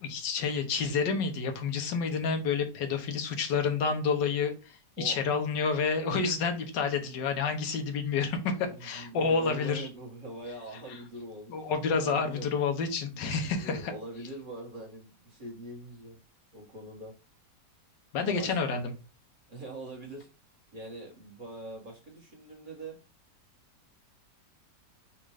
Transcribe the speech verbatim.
şey çizeri miydi, yapımcısı mıydı ne, böyle pedofili suçlarından dolayı O içeri alınıyor ve o yüzden iptal ediliyor. Hani hangisiydi bilmiyorum. O olabilir. bu bayağı ağır bir durum olmuş. O biraz ağır bir durum olduğu için. Evet, olabilir bu arada, hani bir şey diyemeyeceğim o konuda. Ben de geçen Baş... öğrendim. Olabilir. Yani ba- başka düşündüğümde de